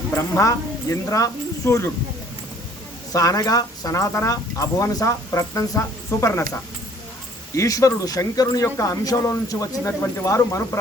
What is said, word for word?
బ్రహ్మ ఇంద్ర సూర్యుడు సానగ సనాతన అభువనస ప్రత్నంస సుపర్ణస ఈశ్వరుడు శంకరుని యొక్క అంశంలో నుంచి వచ్చినటువంటి వారు మను